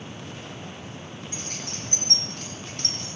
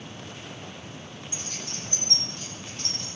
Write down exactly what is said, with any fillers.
(no speech)